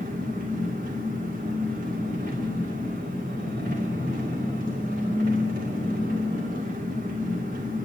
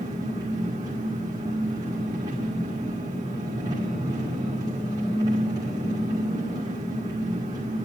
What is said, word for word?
(no speech)